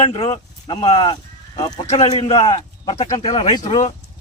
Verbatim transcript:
ನಮ್ಮ ಪಕ್ಕದಹಳ್ಳಿಯಿಂದ ಬರ್ತಕ್ಕಂಥ ಎಲ್ಲ ರೈತರು